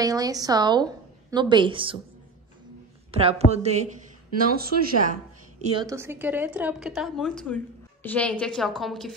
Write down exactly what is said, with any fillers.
Tem lençol no berço, pra poder não sujar. E eu tô sem querer entrar porque tá muito sujo. Gente, aqui ó, como que